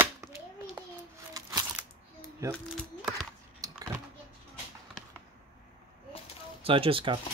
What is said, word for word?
Yep. Okay. So I just got